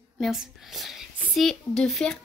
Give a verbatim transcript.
Merci. C'est de faire